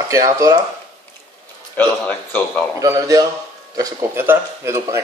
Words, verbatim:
Akinátora. Jo, to jsem taky koukal. Kdo neviděl, tak se koukněte, je to úplně